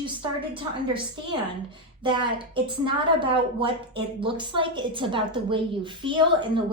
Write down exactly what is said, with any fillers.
you started to understand that it's not about what it looks like, it's about the way you feel and the way